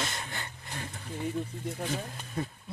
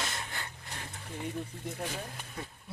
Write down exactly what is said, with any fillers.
এই রুচি দেখা যায়।